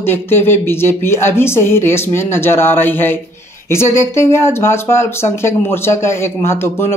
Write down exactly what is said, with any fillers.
देखते हुए बीजेपी अभी से ही रेस में नजर आ रही है। इसे देखते हुए आज भाजपा अल्पसंख्यक मोर्चा का एक महत्वपूर्ण